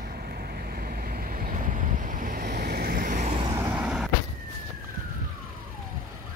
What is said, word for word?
(no speech)